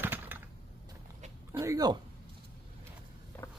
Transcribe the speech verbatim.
There you go.